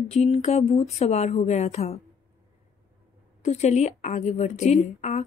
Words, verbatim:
जिन का भूत सवार हो गया था। तो चलिए आगे बढ़ते हैं। जिन आग